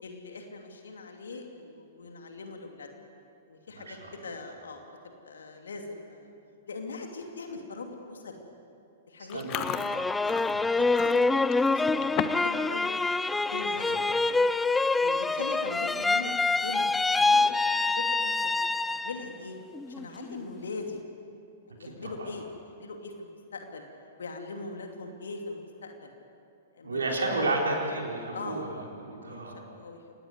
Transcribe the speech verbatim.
اللي إحنا ماشيين عليه ونعلّمه لولادنا، إن في ما حاجات شاء كده الله. آه، بتبقى لازم لإنها دي بتعمل ترابط أسري، الحاجات دي اللي بتخلّي الأولاد يعملوا الحاجات دي إحنا بنعملها ليه؟ عشان أعلّم ولادي أكيد يعملوا طبعًا. إيه، يعملوا إيه في المستقبل ويعلّموا ولادهم إيه في المستقبل، ما وينشأوا العادات ال آه، الأولى، المنطقة. ينشأوا ويح